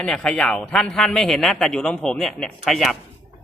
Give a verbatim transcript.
เนี่ยเขย่าท่านท่านไม่เห็นนะแต่อยู่ตรงผมเนี่ยเนี่ยขยับ